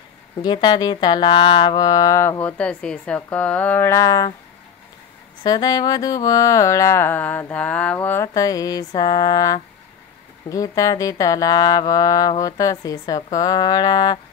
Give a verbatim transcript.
घेता देता लाभ होतसे सकळा, सदैव दुबळा धावत ऐसा। घेता देता लाभ होतसे सकळा,